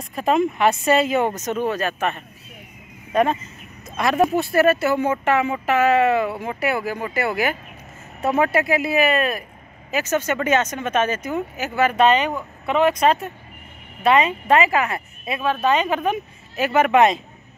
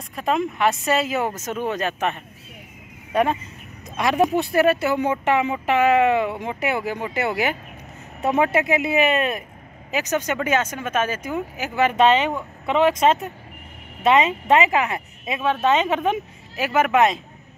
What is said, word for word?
खत्म, हाथ से योग शुरू हो जाता है, है ना। तो हरदम पूछते रहते हो मोटा मोटा मोटे हो गए मोटे हो गए। तो मोटे के लिए एक सबसे बड़ी आसन बता देती हूँ। एक बार दाएं करो, एक साथ दाएं दाएं कहाँ है, एक बार दाएं गर्दन, एक बार बाएं,